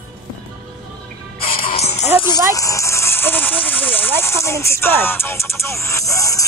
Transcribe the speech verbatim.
I hope you like and enjoyed the video. Like, comment, and subscribe.